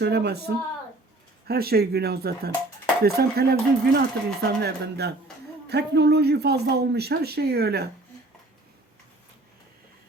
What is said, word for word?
Söylemezsin. Her şey günah zaten. Desem televizyon günahtır insanın evinden. Teknoloji fazla olmuş. Her şey öyle.